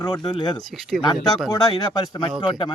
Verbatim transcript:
Road లేదు, అంతా కూడా ఇదే పరిస్థితి, మట్టి రోడ్డు.